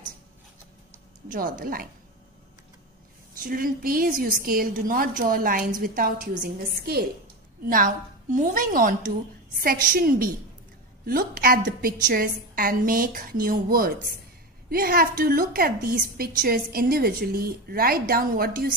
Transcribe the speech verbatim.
Draw the line. Children, please use scale. Do not draw lines without using the scale. Now, moving on to section B. Look at the pictures and make new words. You have to look at these pictures individually. Write down what you